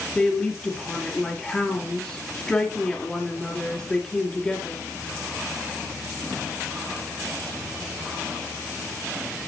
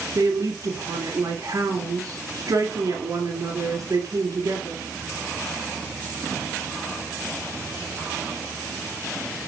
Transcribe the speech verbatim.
They leaped upon it like hounds, striking at one another as they came together.